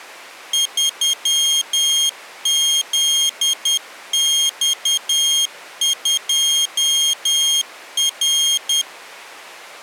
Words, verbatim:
(no speech)